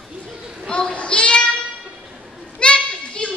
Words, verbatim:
Oh yeah.